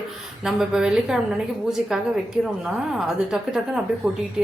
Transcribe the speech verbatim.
நம்ம இப்போ வெள்ளிக்கிழமை அன்னைக்கு பூஜைக்காக வைக்கிறோம்னா அது டக்கு டக்குன்னு அப்படியே கொட்டிக்கிட்டே